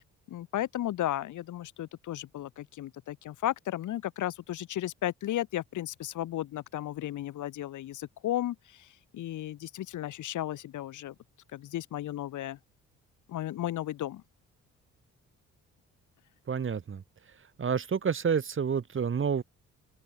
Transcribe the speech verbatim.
М, поэтому да, я думаю, что это тоже было каким-то таким фактором. Ну и как раз вот уже через пять лет я, в принципе, свободно к тому времени владела языком и действительно ощущала себя уже вот как здесь моё новое мой мой новый дом. Понятно. А что касается вот, э, нов